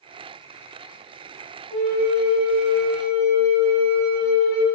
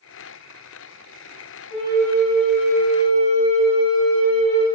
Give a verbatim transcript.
(no speech)